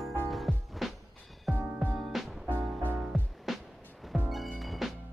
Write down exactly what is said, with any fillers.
(no speech)